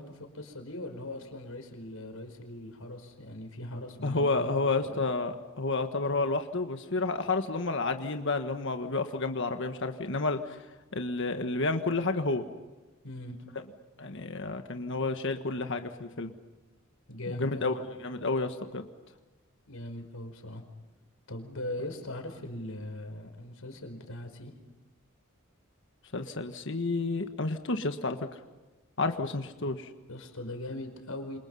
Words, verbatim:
في القصة دي ولا هو أصلا رئيس رئيس الحرس؟ يعني في حرس هو هو يا اسطى هو يعتبر هو لوحده، بس في حرس اللي هم العاديين بقى اللي هم بيقفوا جنب العربية مش عارف ايه، انما اللي بيعمل كل حاجة هو. امم يعني كان هو شايل كل حاجة في الفيلم. جامد جامد أوي جامد أوي يا اسطى بجد. جامد أوي بصراحة. طب يا اسطى عارف ال- المسلسل بتاع سي؟ مسلسل سي انا ما شفتوش يا اسطى على فكرة، عارفه بس ما شفتوش. يا اسطى ده جامد أوي